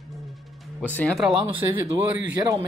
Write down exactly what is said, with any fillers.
Você entra lá no servidor e geralmente